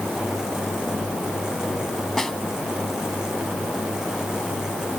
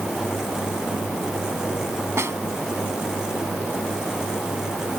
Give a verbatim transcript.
(no speech)